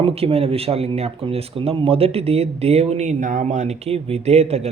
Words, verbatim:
ప్రాముఖ్యమైన విషయాలను జ్ఞాపకం చేసుకుందాం. మొదటిది, దేవుని నామానికి విధేయత